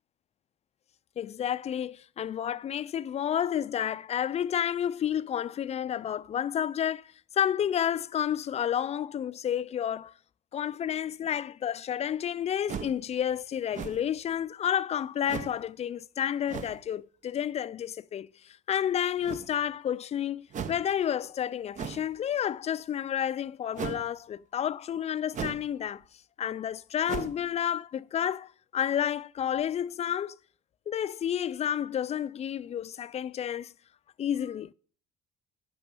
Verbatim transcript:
Exactly, and what makes it worse is that every time you feel confident about one subject, something else comes along to shake your confidence, like the sudden changes in G S T regulations or a complex auditing standard that you didn't anticipate. And then you start questioning whether you are studying efficiently or just memorizing formulas without truly understanding them. And the stress build up because, unlike college exams, the C exam doesn't give you second chance easily.